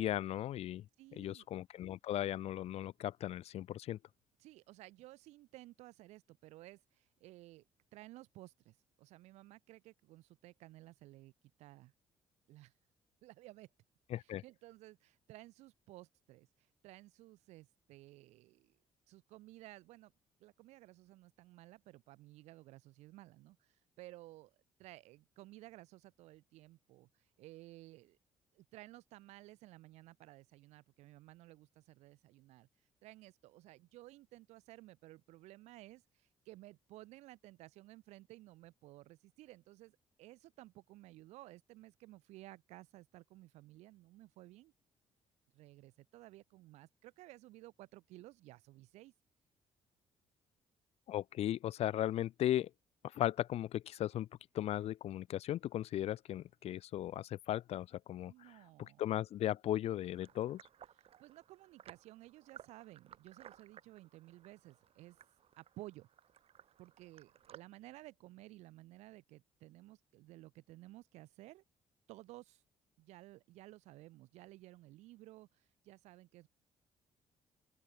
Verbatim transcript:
Ya, ¿no? Y ellos Sí. como que no, todavía no lo no lo captan al cien por ciento. Sí, o sea, yo sí intento hacer esto, pero es, eh, traen los postres. O sea, mi mamá cree que con su té de canela se le quita la, la diabetes. Entonces, traen sus postres, traen sus, este, sus comidas. Bueno, la comida grasosa no es tan mala, pero para mi hígado graso sí es mala, ¿no? Pero trae comida grasosa todo el tiempo. Eh, traen los tamales en la mañana para desayunar, porque a mi mamá no le gusta hacer de desayunar. Traen esto, o sea, yo intento hacerme, pero el problema es que me ponen la tentación enfrente y no me puedo resistir. Entonces, eso tampoco me ayudó. Este mes que me fui a casa a estar con mi familia, no me fue bien. Regresé todavía con más. Creo que había subido cuatro kilos, ya subí seis. Okey, o sea, realmente falta como que quizás un poquito más de comunicación, ¿tú consideras que que eso hace falta? O sea, como un poquito No. más de apoyo de de todos. Pues no comunicación, ellos ya saben, yo se los he dicho veinte mil veces, es apoyo, porque la manera de comer y la manera de que tenemos, de lo que tenemos que hacer, todos ya, ya lo sabemos, ya leyeron el libro, ya saben que es